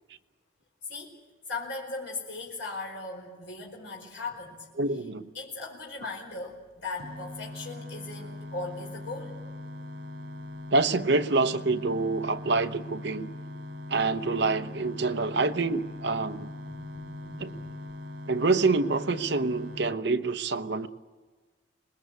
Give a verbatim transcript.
See, sometimes the mistakes are um, where the magic happens. It's a good reminder that perfection isn't always the goal. That's a great philosophy to apply to cooking and to life in general. I think um, embracing imperfection can lead to someone